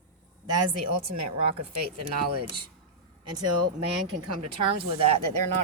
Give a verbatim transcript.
That is the ultimate rock of faith and knowledge. Until man can come to terms with that, that they're not